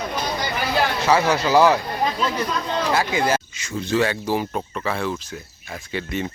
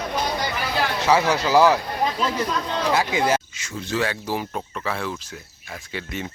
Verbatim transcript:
সাড়ে ছয়শো লয় এক কেজি। সূর্য একদম টকটকা হয়ে উঠছে, আজকের দিন